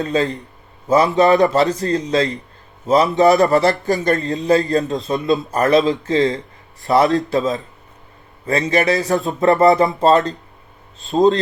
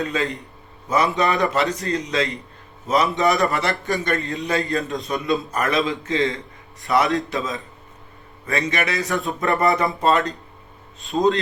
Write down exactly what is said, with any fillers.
இல்லை, வாங்காத பரிசு இல்லை, வாங்காத பதக்கங்கள் இல்லை என்று சொல்லும் அளவுக்கு சாதித்தவர். வெங்கடேச சுப்பிரபாதம் பாடி சூரிய